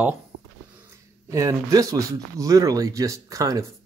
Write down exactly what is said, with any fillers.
And this was literally just kind of